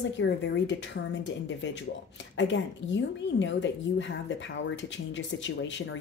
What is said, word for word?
like you're a very determined individual. Again, you may know that you have the power to change a situation, or